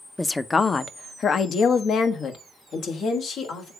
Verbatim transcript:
was her god, her ideal of manhood, and to him she offered